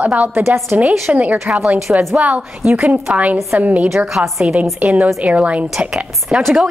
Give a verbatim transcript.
about the destination that you're traveling to as well, you can find some major cost savings in those airline tickets. Now, to go